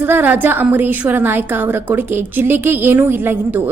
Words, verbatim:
ರಾಜ ಅಮರೇಶ್ವರ ನಾಯ್ಕ ಅವರ ಕೊಡುಗೆ ಜಿಲ್ಲೆಗೆ ಏನೂ ಇಲ್ಲ ಎಂದು